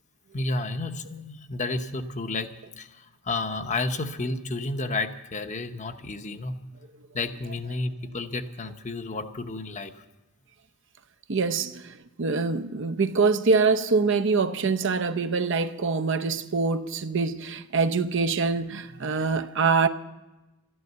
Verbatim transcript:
Yeah, you know, s- that is so true. Like, uh, I also feel choosing the right career is not easy, you know. Like, many people get confused what to do in life. Yes, uh, because there are so many options are available like commerce, sports, bus- education, uh, art.